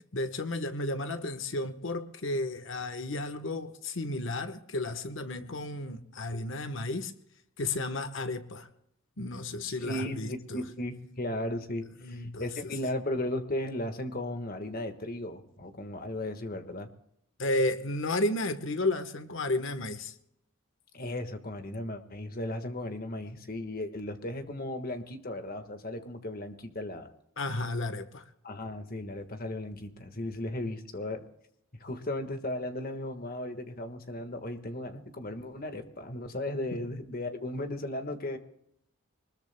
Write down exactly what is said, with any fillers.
De hecho, me, lla- me llama la atención porque hay algo similar que la hacen también con harina de maíz que se llama arepa. No sé si la has Sí, sí, visto. sí, sí, claro, sí. Es Entonces, similar, pero creo que ustedes la hacen con harina de trigo o con algo de eso, ¿verdad? eh, no harina de trigo, la hacen con harina de maíz. Eso, con harina de maíz. Ustedes la hacen con harina de maíz, sí. Y el de ustedes es como blanquito, ¿verdad? O sea, sale como que blanquita la... Ajá, la arepa. Ajá, sí, la arepa sale blanquita. Sí, sí les he visto. eh. Y justamente estaba hablándole a mi mamá ahorita que estábamos cenando. Oye, tengo ganas de comerme una arepa. ¿No sabes de, de, de algún venezolano que